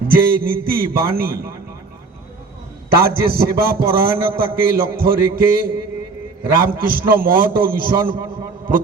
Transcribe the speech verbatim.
যে নীতি বাণী, তার যে সেবা পরায়ণতাকে লক্ষ্য রেখে রামকৃষ্ণ মঠ ও মিশন